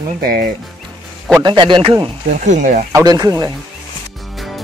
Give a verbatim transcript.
ตั้งแต่กดตั้งแต่เดือนครึ่งเดือนครึ่งเลยอ่ะเอาเดือนครึ่งเลย